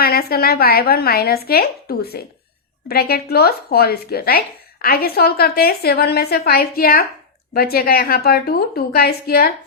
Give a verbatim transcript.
Minus करना है by one minus के टू से, bracket close, whole square, right. आगे सॉल्व करते हैं, सेवन में से फाइव किया, बचेगा यहाँ पर टू, टू का स्क्वायर